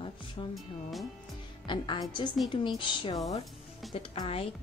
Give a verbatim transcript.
from here, and I just need to make sure that I